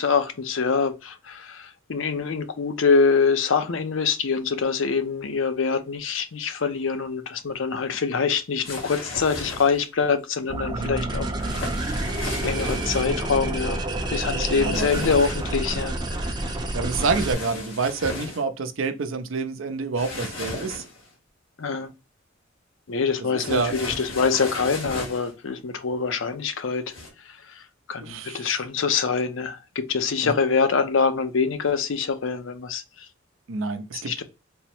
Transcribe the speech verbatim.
Erachtens, ja, in in in gute Sachen investieren, sodass sie eben ihr Wert nicht nicht verlieren und dass man dann halt vielleicht nicht nur kurzzeitig reich bleibt, sondern dann vielleicht auch längeren Zeitraum, ja, bis ans Lebensende hoffentlich, ja. Ja, das sage ich ja grade. Du weißt ja nicht mal, ob das Geld bis ans Lebensende überhaupt was wert ist. Ja. Ne, das Das weiß ist ja natürlich das weiß ja keiner, aber ist mit hoher Wahrscheinlichkeit kann wird es schon so sein, ne? Gibt ja Mhm. sichere Wertanlagen und weniger sichere, wenn man's Nein, es wenn's gibt nicht